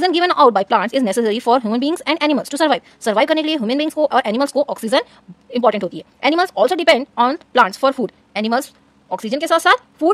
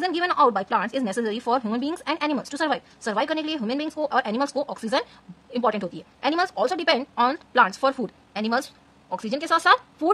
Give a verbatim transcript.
Oxygen given out by plants is necessary for human beings and animals to survive. Survive करने के लिए human beings को और animals को ऑक्सीजन इंपॉर्टेंट होती है। Animals also depend on plants for food. Animals oxygen के साथ साथ फूड